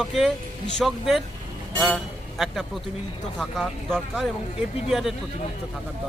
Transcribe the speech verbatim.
কৃষকদের একটা প্রতিনিধিত্ব থাকা দরকার এবং এপিডিআর এর প্রতিনিধিত্ব থাকার দরকার।